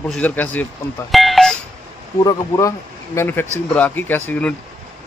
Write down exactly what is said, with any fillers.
procedure कैसे बनता है, पूरा का पूरा मैन्युफैक्चरिंग बना के कैसे यूनिट